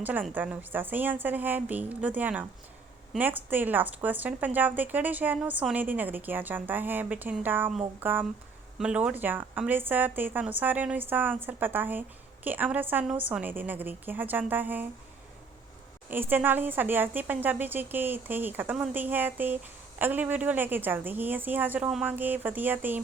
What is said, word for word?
ਜਲੰਧਰ ਨੂੰ। ਇਸਦਾ ਸਹੀ ਆਂਸਰ ਹੈ ਬੀ ਲੁਧਿਆਣਾ। ਨੈਕਸਟ ਤੇ ਲਾਸਟ ਕੁਐਸਚਨ, ਪੰਜਾਬ ਦੇ ਕਿਹੜੇ ਸ਼ਹਿਰ ਨੂੰ ਸੋਨੇ ਦੀ ਨਗਰੀ ਕਿਹਾ ਜਾਂਦਾ ਹੈ? ਬਠਿੰਡਾ, ਮੋਗਾ, ਮਲੋਟ ਜਾਂ ਅੰਮ੍ਰਿਤਸਰ। ਤੇ ਤੁਹਾਨੂੰ ਸਾਰਿਆਂ ਨੂੰ ਇਸਦਾ ਆਂਸਰ ਪਤਾ ਹੈ ਕਿ ਅੰਮ੍ਰਿਤਸਰ ਨੂੰ ਸੋਨੇ ਦੀ ਨਗਰੀ ਕਿਹਾ ਜਾਂਦਾ ਹੈ। ਇਸ ਦੇ ਨਾਲ ਹੀ ਸਾਡੀ ਅੱਜ ਦੀ ਪੰਜਾਬੀ ਜੀਕੇ ਇੱਥੇ ਹੀ ਖਤਮ ਹੁੰਦੀ ਹੈ ਤੇ ਅਗਲੀ ਵੀਡੀਓ ਲੈ ਕੇ ਜਲਦੀ ਹੀ ਅਸੀਂ ਹਾਜ਼ਰ ਹੋਵਾਂਗੇ ਵਧੀਆ ਤੇ